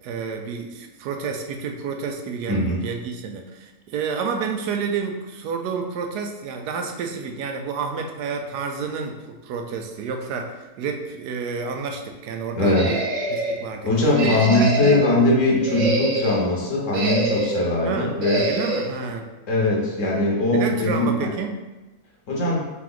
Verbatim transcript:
e, bir protest, bir tür protest gibi geldi, hmm. geldiyse de. E, ama benim söylediğim, sorduğum protest yani daha spesifik. Yani bu Ahmet Kaya tarzının protesti. Yoksa rap e, anlaştık. Yani orada evet. var. Hocam Ahmet Kaya bende bir çocukluk travması. Annemi çok severdi. Ha, ve, öyle mi? Ha. Evet yani o... Ne travma peki? Hocam